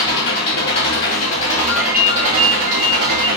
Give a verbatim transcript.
(no speech)